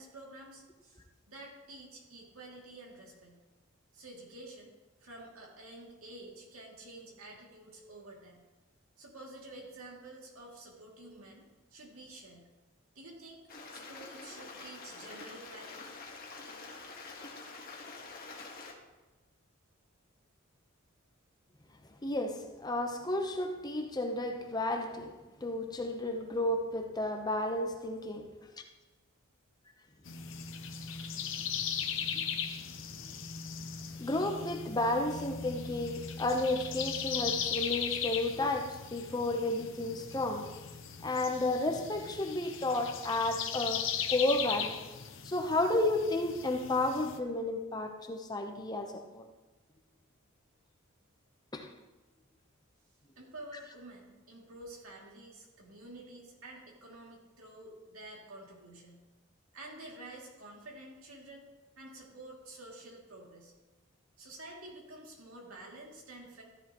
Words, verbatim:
programs that teach equality and respect. So education from a young age can change attitudes over time. So positive examples of supportive men should be shared. Do you think schools should teach gender equality? Yes, uh, schools should teach gender equality to children grow up with uh, balanced thinking. Grow up with balancing thinking. Early education helps remove stereotypes before they become strong. And uh, respect should be taught as a core value. So, how do you think empowered women impact society as a whole? Empowered women improves families, communities, and economic through their contribution. And they raise confident children and support social progress. Society becomes more balanced and fair.